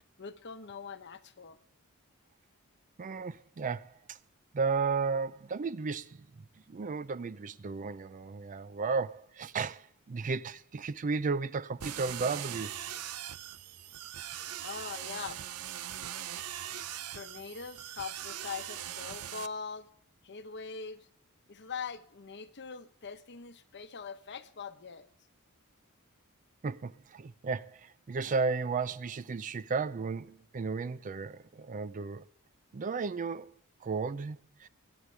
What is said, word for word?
Root comb no one asked for. Mm, yeah. The the Midwest, you know, the Midwest though, you know, yeah, wow. Ticket ticket reader with a capital W. Oh yeah. Tornadoes half the size of softballs, heat waves. It's like nature testing special effects budgets. Yeah, because I once visited Chicago in in winter. Uh, though, though I knew cold,